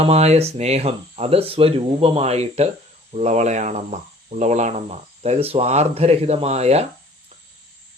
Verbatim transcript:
മായ സ്നേഹം അത് സ്വരൂപമായിട്ട് ഉള്ളവളെയാണമ്മ ഉള്ളവളാണമ്മ അതായത് സ്വാർത്ഥരഹിതമായ